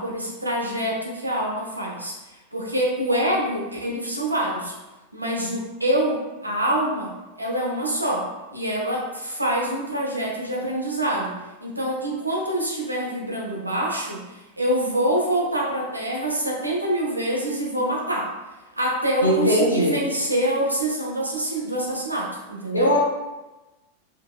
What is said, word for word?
por esse trajeto que a alma faz. Porque o ego, eles são vários, mas o eu, a alma, ela é uma só. E ela faz um trajeto de aprendizado. Então, enquanto eu estiver vibrando baixo, eu vou voltar para a Terra setenta mil vezes e vou matar. Até eu conseguir vencer a obsessão do assassinato. Entendeu? Eu